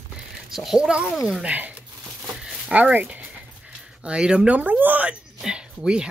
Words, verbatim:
So hold on. All right. Item number one. We have